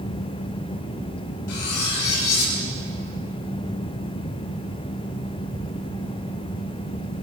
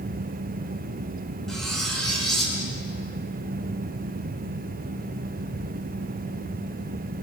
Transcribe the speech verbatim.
(no speech)